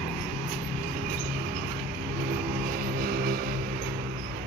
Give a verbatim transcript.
(no speech)